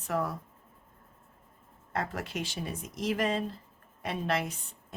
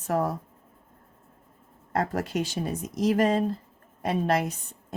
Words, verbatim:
So application is even and nice